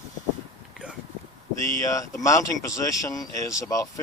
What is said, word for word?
The, uh, the mounting position is about